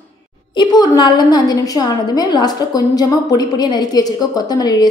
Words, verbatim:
இப்போ ஒரு நாலுலேருந்து அஞ்சு நிமிஷம் ஆனதுமே லாஸ்ட்டாக கொஞ்சமாக பொடி பொடியாக நறுக்கி வச்சுருக்க கொத்தமல்லி